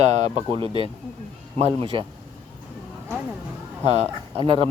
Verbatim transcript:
Sa Bacolod din. Mm-hmm. Mahal mo siya? Oo naman. Ha, ano